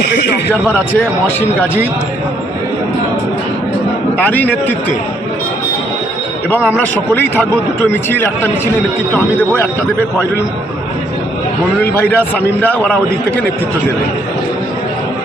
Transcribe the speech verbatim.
Observer আছে মহসিন গাজী, তারই নেতৃত্বে, এবং আমরা সকলেই থাকবো। দুটো মিছিল, একটা মিছিলের নেতৃত্ব আমি দেবো, একটা দেবে খয়রুল মমিনুল ভাইরা, শামীমরা, ওরা ওদিক থেকে নেতৃত্ব দেবে।